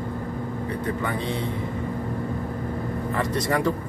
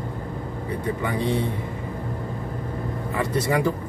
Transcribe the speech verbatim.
P T Pelangi artis ngantuk.